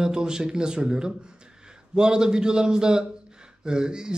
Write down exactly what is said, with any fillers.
olur şeklinde söylüyorum. Bu arada videolarımızda e,